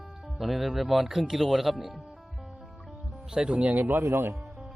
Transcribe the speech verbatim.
ตอนนี้ประมาณครึ่งกิโลนะครับนี่ใส่ถุงยางเรียบร้อยพี่น้องเลย